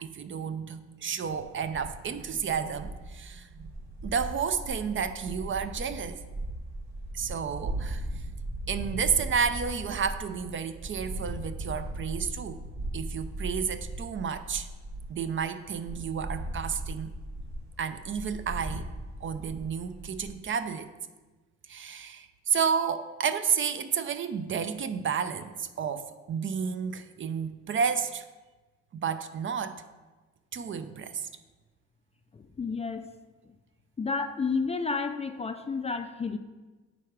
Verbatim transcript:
if you don't show enough enthusiasm, the host think that you are jealous. So in this scenario, you have to be very careful with your praise too. If you praise it too much, they might think you are casting an evil eye on their new kitchen cabinets. So I would say it's a very delicate balance of being impressed but not too impressed. Yes, the evil eye precautions are hilarious.